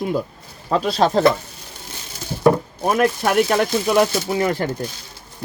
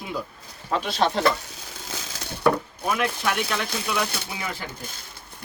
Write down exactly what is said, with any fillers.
সুন্দর, মাত্র সাত হাজার। অনেক শাড়ি কালেকশন চলে আসছে পূর্ণিমার শাড়িতে,